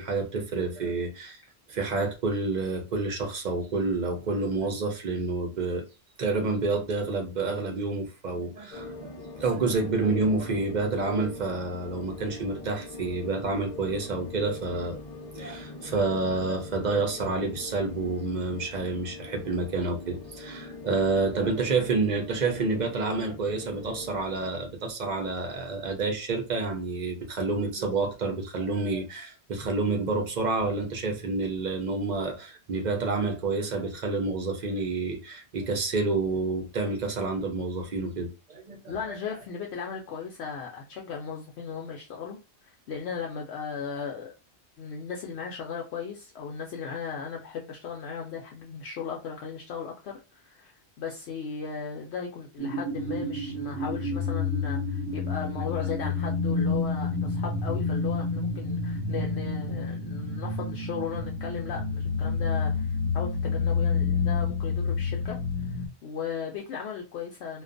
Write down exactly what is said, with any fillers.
حاجة بتفرق في في حياة كل كل شخص أو كل أو كل موظف، لأنه ب تقريبًا بيقضّي أغلب أغلب يومه ف أو أو جزء كبير من يومه في بيئة العمل، فلو ما كانش مرتاح في بيئة عمل كويسة أو كده ف ف فده هيأثّر عليه بالسلب وم مش هي مش هيحب المكان أو كده. آآ طَب أنت شايف إن أنت شايف إن بيئة العمل الكويسة بتأثّر على بتأثّر على أداء الشركة، يعني بتخلّيهم يكسبوا أكتر، بتخلّيهم ي بتخلّيهم يكبروا بسرعة، والّا أنت شايف إن ال إن هم إن بيئة العمل الكويسة بتخلّي الموظفين ي يكسّلوا وبتعمل كسل عند الموظفين وكده؟ لا، انا شايف ان بيئه العمل الكويسه هتشجع الموظفين ان هم يشتغلوا. لان انا لما ابقى من الناس اللي معايا شغاله كويس، او الناس اللي معايا انا بحب اشتغل معاهم، ده يحببني في الشغل اكتر، يخليني اشتغل اكتر. بس آه، ده يكون لحد ما، مش ما احاولش مثلا آه، يبقى الموضوع زايد عن حده، اللي هو احنا اصحاب قوي، فاللي هو احنا ممكن ن... ن... ننفض للشغل ولا نتكلم. لا، مش الكلام ده، حاول تتجنبه يعني، لان ده ممكن يضر بالشركه. وبيئه العمل الكويسه